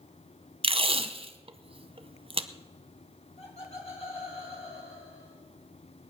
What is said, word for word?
(no speech)